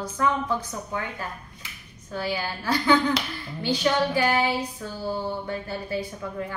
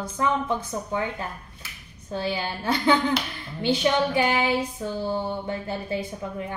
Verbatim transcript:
sa akong pag-suporta. So, yan. Michelle, guys. So, balik tayo sa pag-react.